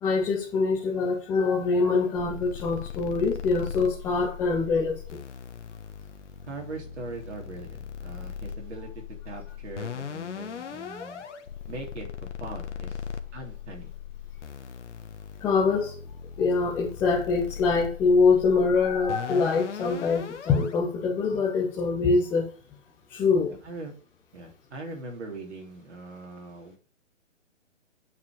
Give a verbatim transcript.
I just finished a collection of Raymond Carver short stories. They are so stark and realistic. Carver's stories are brilliant. Uh, his ability to capture the simplest and make it profound is uncanny. Carver's, yeah, exactly. It's like he holds a mirror up to life. Sometimes it's uncomfortable, but it's always uh, Yeah, true. I rem- yeah, I remember reading uh,